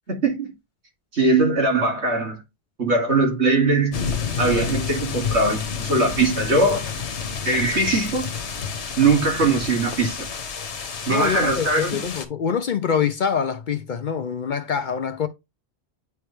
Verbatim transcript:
Sí, eso eran bacanos. Jugar con los Beyblades. Había gente que compraba incluso la pista. Yo, en físico, nunca conocí una pista. No, No, la yo, conozco. eh, uno se improvisaba las pistas, ¿no? Una caja, una cosa.